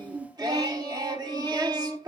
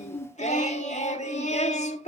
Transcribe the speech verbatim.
(no speech)